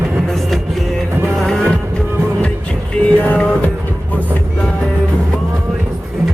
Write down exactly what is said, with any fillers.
(no speech)